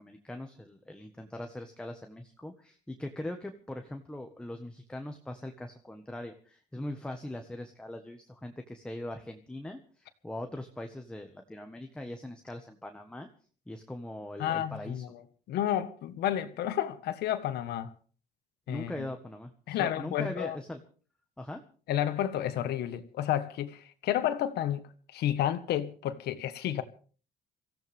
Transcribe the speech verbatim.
americanos, el, el intentar hacer escalas en México, y que creo que, por ejemplo, los mexicanos pasa el caso contrario. Es muy fácil hacer escalas. Yo he visto gente que se ha ido a Argentina o a otros países de Latinoamérica y hacen escalas en Panamá y es como el, el Ah, paraíso. no, no, vale, pero has ido a Panamá. Nunca he ido Eh, a Panamá. el No, nunca había... aeropuerto, Es al- Ajá. el aeropuerto es horrible. O sea, ¿qué, qué aeropuerto tan gigante? Porque es gigante.